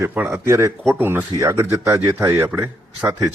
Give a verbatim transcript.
પણ અત્યારે ખોટું નથી, આગળ જતા જે થાય એ આપણે સાથે